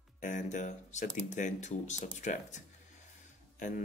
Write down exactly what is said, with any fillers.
and uh, setting them to subtract. And